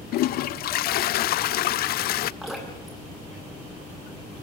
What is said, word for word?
(no speech)